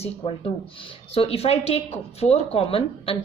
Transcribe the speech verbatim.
equal to. So if I take four common and